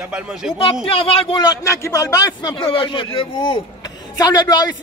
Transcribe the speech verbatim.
Ou pas travailler pour l'autre qui va le bain, ça veut dire